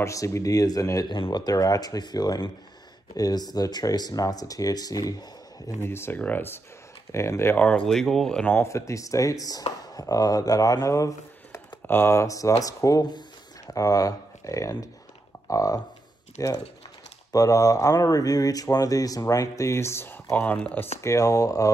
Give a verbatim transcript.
much C B D is in it, and what they're actually feeling is the trace amounts of T H C in these cigarettes. And they are legal in all fifty states uh, that I know of. Uh, so that's cool. Uh, and uh, yeah, but uh, I'm going to review each one of these and rank these on a scale of